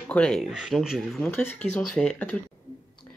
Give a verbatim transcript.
collège. Donc je vais vous montrer ce qu'ils ont fait. À tout.